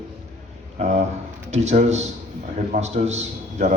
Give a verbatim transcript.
teachers, headmasters, যারা